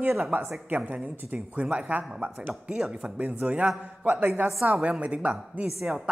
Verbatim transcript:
Tất nhiên là bạn sẽ kèm theo những chương trình khuyến mại khác mà bạn phải đọc kỹ ở cái phần bên dưới nhá. Các bạn đánh giá sao với em máy tính bảng tê xê lờ